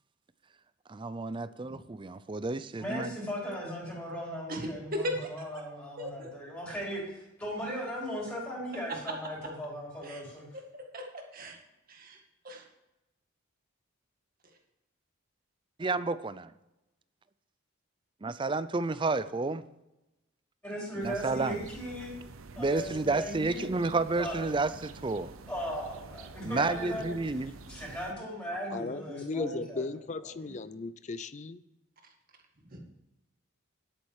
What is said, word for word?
امانتدار خوبی هم خداییش. مرسی فاطمه از آن که ما راهنمایی کردید. امانتدار ما خیلی دنبال یه آدم منصف هم میگشتم اتفاقا خدا رو شکر. هم بکنم مثلا تو میخوای خب مثلا برسونی دست یکی اون میخواد برسونی دست تو من یه جوری چقدر تو مرد به این کار چی میگن؟ لوت کشی؟